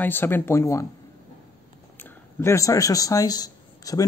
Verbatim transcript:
seven point one. Let's start exercise seven